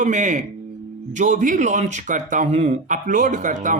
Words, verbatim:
में जो भी लॉन्च करता हूँ, अपलोड करता हूँ,